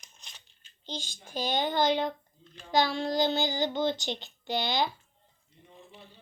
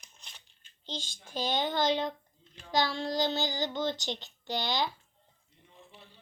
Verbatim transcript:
İşte hologramlarımız bu çıktı.